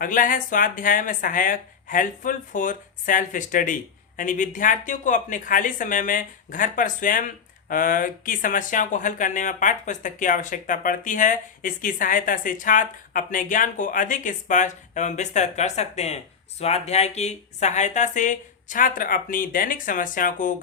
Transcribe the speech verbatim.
अगला है स्वाध्याय में सहायक, हेल्पफुल फॉर सेल्फ स्टडी, यानी विद्यार्थियों को अपने खाली समय में घर पर स्वयं की समस्याओं को हल करने में पाठ्य पुस्तक की आवश्यकता पड़ती है। इसकी सहायता से छात्र अपने ज्ञान को अधिक स्पष्ट एवं विस्तृत कर सकते हैं। स्वाध्याय की सहायता से छात्र अपनी दैनिक समस्याओं को